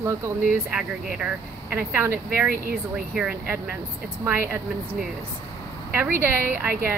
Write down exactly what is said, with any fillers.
local news aggregator, and I found it very easily here in Edmonds. It's My Edmonds News. Every day I get